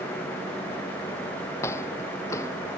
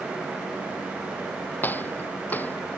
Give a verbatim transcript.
(no speech)